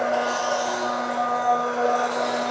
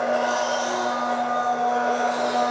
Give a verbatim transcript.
(no speech)